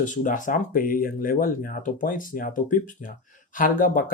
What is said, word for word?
sudah sampai yang levelnya atau pointsnya atau pipsnya, harga bakal